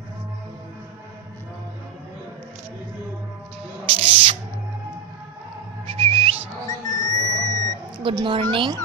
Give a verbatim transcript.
Good morning.